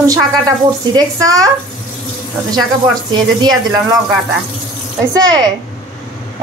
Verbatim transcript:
শাকাটা পড়ছি দেখছ শাকা পড়ছি এই যে দিয়া দিলাম লঙ্কাটা হয়েছে